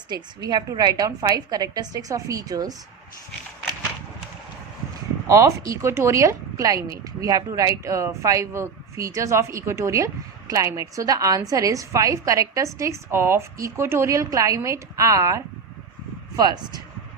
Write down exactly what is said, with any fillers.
characteristics. We have to write down five characteristics or features of equatorial climate. We have to write uh, five uh, features of equatorial climate. So the answer is five characteristics of equatorial climate are: first,